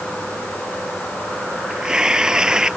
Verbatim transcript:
(no speech)